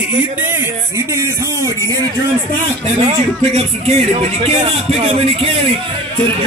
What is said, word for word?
You dance. You think it's hard. You hear the drum stop. That means you can pick up some candy. But you cannot pick up any candy to the